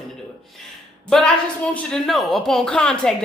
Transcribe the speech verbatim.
to do it. But I just want you to know, upon contact,